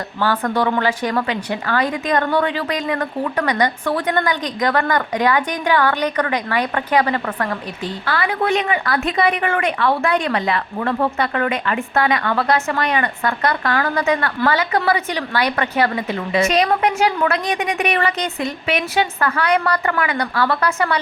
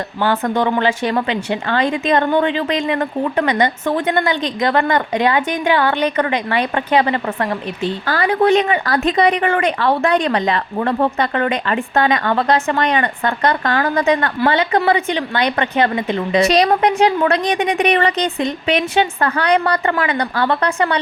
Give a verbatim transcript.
മാസം തോറുമുള്ള ക്ഷേമ പെൻഷൻ ആയിരത്തി അറുന്നൂറ് രൂപയിൽ നിന്ന് കൂട്ടുമെന്ന് സൂചന നൽകി ഗവർണർ രാജേന്ദ്ര ആർലേക്കറുടെ നയപ്രഖ്യാപന പ്രസംഗം എത്തി. ആനുകൂല്യങ്ങൾ അധികാരികളുടെ ഔദാര്യമല്ല, ഗുണഭോക്താക്കളുടെ അടിസ്ഥാന അവകാശമായാണ് സർക്കാർ കാണുന്നതെന്ന മലക്കമ്മറിച്ചിലും നയപ്രഖ്യാപനത്തിലുണ്ട്. ക്ഷേമ പെൻഷൻ മുടങ്ങിയതിനെതിരെയുള്ള കേസിൽ പെൻഷൻ സഹായം മാത്രമാണെന്നും അവകാശമല്ല